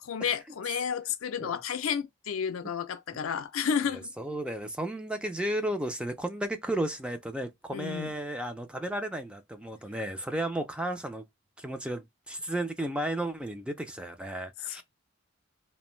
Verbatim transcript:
米、米を作るのは大変っていうのが分かったから。いや、そうだよね。そんだけ重労働してね、こんだけ苦労しないとね、うん。米、あの、食べられないんだって思うとね、それはもう感謝の気持ちが必然的に前のめりに出てきちゃうよね。